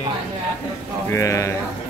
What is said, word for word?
Yeah.